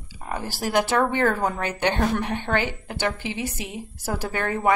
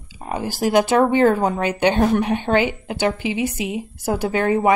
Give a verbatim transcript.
Obviously that's our weird one right there, right? It's our P V C, so it's a very wide